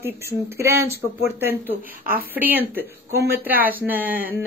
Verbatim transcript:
tipos muito grandes para pôr tanto à frente como atrás na,